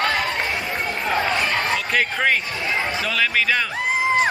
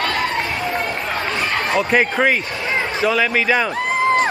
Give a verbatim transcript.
Okay, Crease, don't let me down.